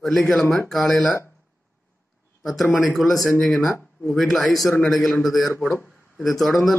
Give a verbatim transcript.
வெள்ளிக்கிழமை காலையில் பத்தரை மணிக்குள்ளே செஞ்சிங்கன்னா உங்கள் வீட்டில் ஐஸ்வர்ய நிலைகள்ன்றது ஏற்படும். இது தொடர்ந்து